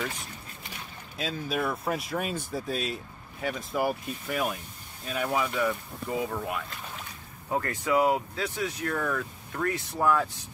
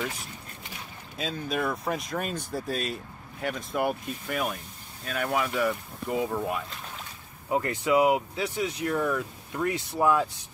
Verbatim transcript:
and their French drains that they have installed keep failing, and I wanted to go over why. Okay, so this is your three slots